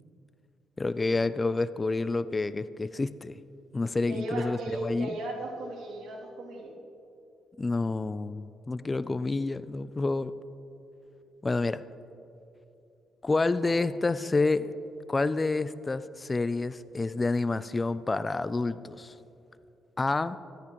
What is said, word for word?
Creo que acabo de descubrir lo que, que, que existe. Una serie Ya que lleva, incluso que ya, se llama ya You. lleva dos comillas, ya lleva dos comillas. No, no quiero comillas, no, por favor. Bueno, mira. ¿Cuál de estas se, cuál de estas series es de animación para adultos? A.